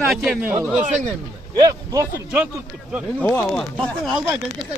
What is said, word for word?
Açayım ben. Hadi versen de mi? E dostum can tuttum. Ova ova. Basın albay ben